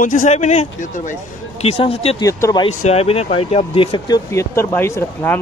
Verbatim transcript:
कौन सी सोयाबीन है? तिहत्तर बाईस। किसान से तिहत्तर बाईस सोयाबीन है। क्वालिटी आप देख सकते हो, तिहत्तर बाईस रतलाम